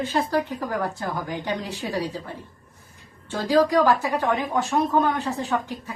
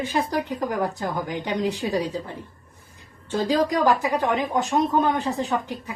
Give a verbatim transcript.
স্বাস্থ্য ঠিক হবে, বাচ্চা হবে, এটা আমি নিশ্চয়তা দিতে পারি। যদিও কেউ বাচ্চা কাচ্চা অনেক অসংখ্য মানুষ আছে সব ঠিক থাকে।